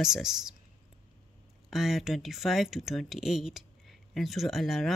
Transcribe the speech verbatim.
Ayah twenty-five to twenty-eight and Surah Al-Araf